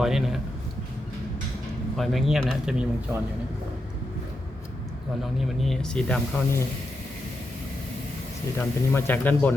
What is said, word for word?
คอยนี่นะคอยไม่เงียบนะจะมีวงจรอยู่นะตอนน้องนี่มันนี่สีดำเข้านี่สีดำตัวนี้มาจากด้านบน